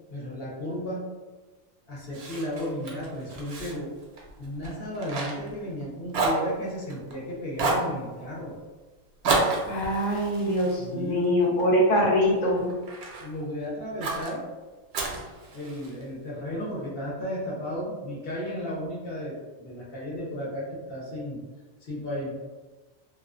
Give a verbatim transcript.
pero la curva hacer que la bolinera resulte una sabadita pequeña con piedra que se sentía que pegaba en el carro. Ay, Dios mío, pobre carrito. Logré atravesar el, el terreno porque estaba hasta destapado. Mi calle es la única de, de las calles de por acá que está sin, sin país.